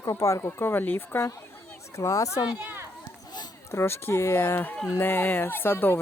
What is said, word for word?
В екопарку Ковалівка з класом, трошки не садовий.